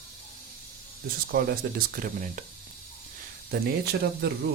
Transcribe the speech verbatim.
This is called as the discriminant. The nature of the rule